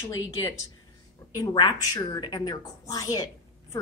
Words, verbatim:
actually get enraptured and they're quiet